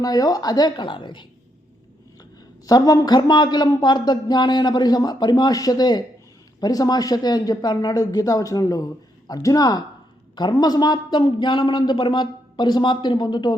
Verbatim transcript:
ఉన్నాయో అదే కళావేది. సర్వం కర్మాఖిలం పార్థ జ్ఞానేన పరిసమ పరిమాష్యతే పరిసమాష్యతే అని చెప్పారన్నాడు గీతావచనంలో. అర్జున, కర్మ సమాప్తం జ్ఞానమునందు పరిమా పరిసమాప్తిని పొందుతోంది.